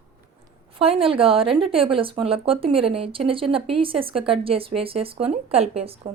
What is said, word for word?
ఫైనల్గా రెండు టేబుల్ స్పూన్ల కొత్తిమీరని చిన్న చిన్న పీసెస్గా కట్ చేసి వేసేసుకొని కలిపేసుకుందాం.